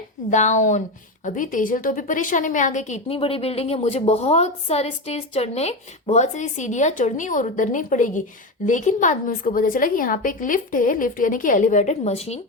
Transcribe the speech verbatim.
Down. अभी तेजल तो अभी परेशानी में आ गई कि इतनी बड़ी बिल्डिंग है, मुझे बहुत सारे स्टेज चढ़ने, बहुत सारी सीढ़ियां चढ़नी और उतरनी पड़ेगी। लेकिन बाद में उसको पता चला कि यहाँ पे एक लिफ्ट है, लिफ्ट यानी कि एलिवेटेड मशीन